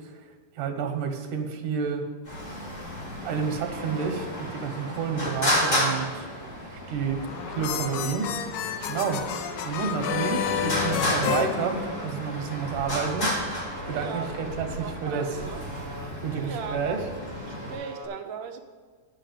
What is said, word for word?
ja halt auch immer extrem viel einem satt, finde ich, und die ganzen Kohlenhydrate und die Kilokalorien. Genau, wunderbar. Ich bin jetzt weiter, muss noch ein bisschen was arbeiten. Ich bedanke mich recht herzlich für das gute Gespräch. Ja.